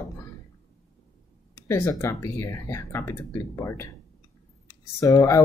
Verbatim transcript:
There's a copy here. Yeah, copy to clipboard. So I